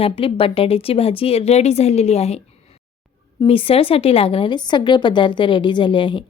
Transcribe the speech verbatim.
आपली बटाट्याची भाजी रेडी झालेली आहे। मिसळसाठी लागणारे सगळे पदार्थ रेडी झाले आहे।